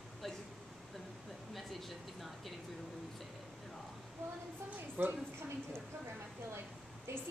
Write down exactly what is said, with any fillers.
like the, the message just is not getting through the way we say it at all. Well, and in some ways, well, students coming to the program, I feel like they see